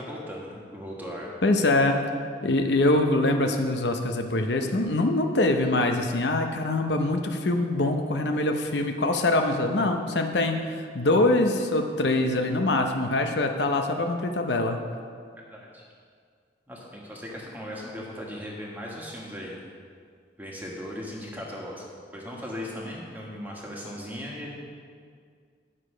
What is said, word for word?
Pois é, e eu lembro assim dos Oscars depois desse, não, não, não teve mais assim, ai caramba, muito filme bom concorrendo a melhor filme, qual será o melhor? Não, sempre tem dois ou três ali no máximo, o resto é tá lá só pra cumprir tabela. Nossa, bem, só sei que essa conversa me deu vontade de rever mais os filmes aí, vencedores indicados ao Oscar. Pois vamos fazer isso também? Eu vi uma seleçãozinha e